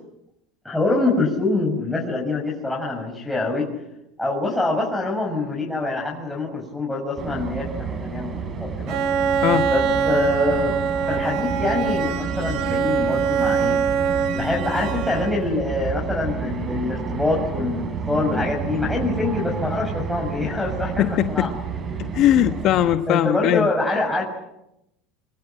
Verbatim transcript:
حوار ام كلثوم والناس القديمه دي الصراحه انا ماليش فيها قوي. او بص انا بسمع ان هم مملين قوي، يعني حتى زي ام كلثوم برضه اسمع ان هي كانت اغانيها مختلفه كده. اه بس آه، في الحديث يعني مثلا تلاقيني برضه مع ايه، بحب عارف انت اغاني ال- مثلا الارتباط والانفصال والحاجات دي، مع اني سنجل بس ما اعرفش بسمعهم ليه بس بحب اسمعهم. فاهمك انت فاهمك برضه ايوه. عارف عارف